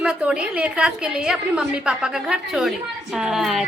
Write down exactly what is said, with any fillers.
मैं तोड़ी लेखराज के लिए अपनी मम्मी पापा का घर छोड़ी।